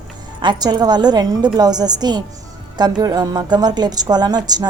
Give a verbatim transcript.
యాక్చువల్గా వాళ్ళు రెండు బ్లౌజెస్కి కంప్యూటర్ మగ్గం వర్క్ లేపించుకోవాలని వచ్చినారు.